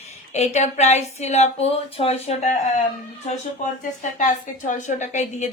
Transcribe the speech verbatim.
এটা প্রাইস ছিল আপু ছয়শো টাকা ছয়শো পঞ্চাশ টাকা, আজকে ছয়শো টাকায় দিয়ে